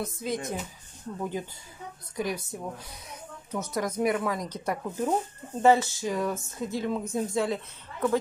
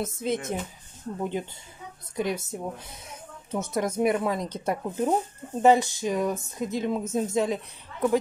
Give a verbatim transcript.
Свете будет, скорее всего, потому что размер маленький. Так уберу. Дальше сходили в магазин, взяли кабачки.